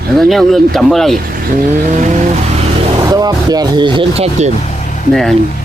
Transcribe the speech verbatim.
แล้วก็เนี่ยเงินจำอะไรแต่ว่าเปลี่ยนเห็นชัดเจนแม่น